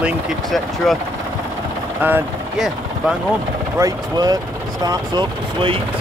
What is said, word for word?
link, et cetera. And yeah, bang on. Brakes work, starts up, sweet.